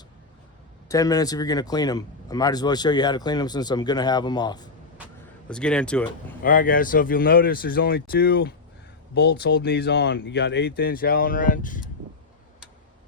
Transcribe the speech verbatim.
ten minutes if you're gonna clean them. I might as well show you how to clean them since I'm gonna have them off. Let's get into it. All right, guys, so if you'll notice, there's only two bolts holding these on. You got eighth inch Allen wrench